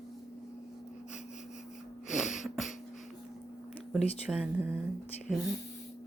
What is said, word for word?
우리 주아는 지금